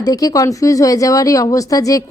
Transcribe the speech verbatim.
দেখে কনফিউজ হয়ে যাওয়ারই অবস্থা যে